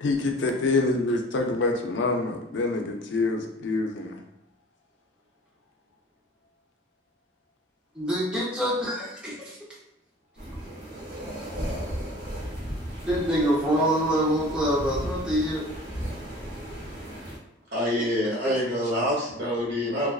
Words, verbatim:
He get that then this bitch talk about your mama. That nigga chills, excuse me. Then get your that nigga falling in love on Clubhouse. What the hell? Oh yeah, I ain't gonna lie, I'm snowed in. I'm